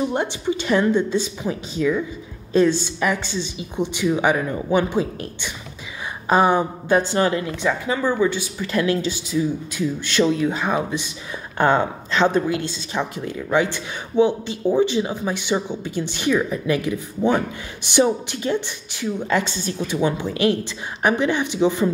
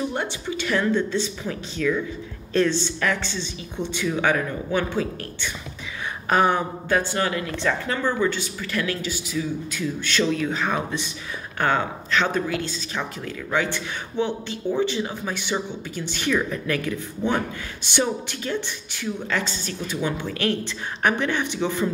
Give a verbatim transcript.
So let's pretend that this point here is x is equal to, I don't know, one point eight. Um, that's not an exact number. We're just pretending just to, to show you how this, um, how the radius is calculated, right? Well, the origin of my circle begins here at negative one. So to get to x is equal to one point eight, I'm going to have to go from